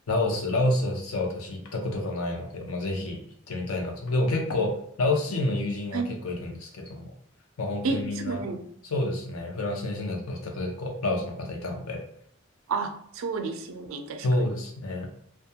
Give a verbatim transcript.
ラオス、ラオスは実は私行ったことがないので、まあ、ぜひ行ってみたいなと。でも結構、ラオス人の友人ははい。結構いるんですけども、まあ、本当にえ、みんな、そうなん。そうですね、フランスに住んでた時とか結構ラオスの方いたので、あ、そうですよね。確かに。そうですね。